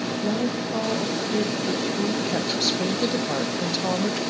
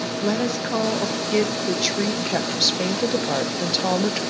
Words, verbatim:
Let us call a spade a tree cut straight to the bark and call the